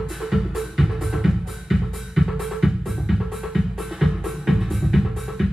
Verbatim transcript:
(no speech)